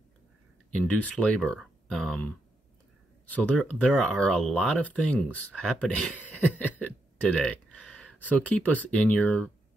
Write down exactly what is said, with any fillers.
induced labor. Um, so there, there are a lot of things happening today. So keep us in your